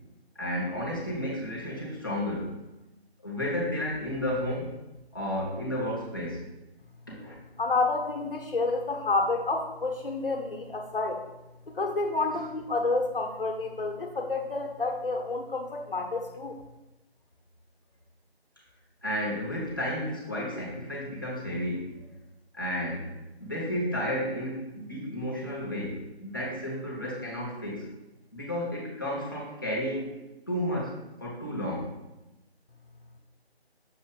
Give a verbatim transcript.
And honesty makes relationships stronger, whether they are in the home or in the workplace. Another thing they share is the habit of pushing their need aside. Because they want to keep others comfortable, they forget that, that their own comfort matters too. And with time, this quiet sacrifice becomes heavy, and they feel tired in deep emotional way that simple rest cannot fix because it comes from carrying too much for too long.